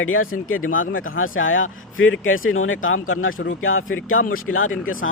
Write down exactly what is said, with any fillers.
ideas इनके दिमाग में कहाँ से आया, फिर कैसे इन्होंने काम करना शुरू किया, फिर क्या मुश्किलात इनके सामने